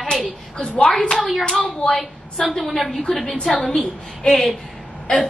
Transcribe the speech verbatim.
I hate it. Because why are you telling your homeboy something whenever you could have been telling me? And if